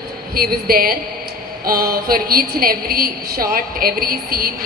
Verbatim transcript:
He was there uh, for each and every shot, every scene.